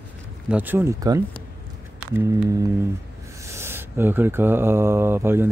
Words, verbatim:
낮추니까 음 어, 그러니까 어, 발견